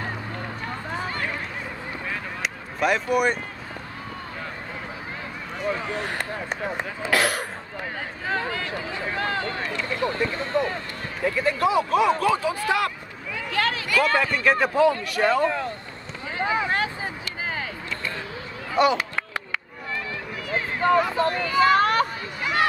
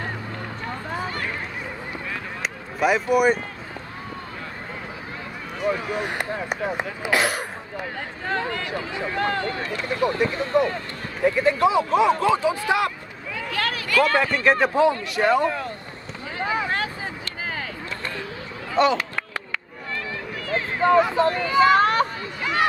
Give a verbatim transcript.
Fight for it. Let's go, Take it and go. Take it and go. Take it and go. Go, go. Don't stop. Go back and get the ball, Michelle. Oh. Let's go, Sophia.